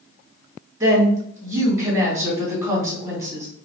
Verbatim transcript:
Then you can answer for the consequences.